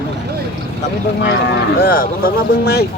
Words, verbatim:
เออมันต้องมาเบิ่งไหม